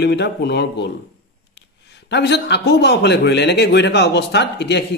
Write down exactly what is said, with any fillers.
Kilometre পুনৰ গ'ল। তাৰ পিছত আকৌ বাওঁফালে ঘূৰিলে এনেকৈ গৈ থকা অৱস্থাত এতিয়া সি